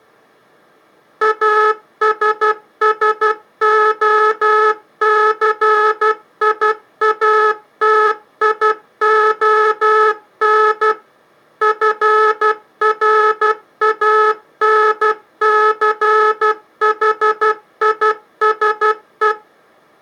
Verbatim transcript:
(no speech)